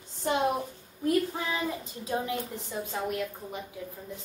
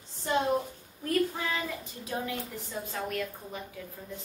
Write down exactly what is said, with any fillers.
So we plan to donate the soaps that we have collected from this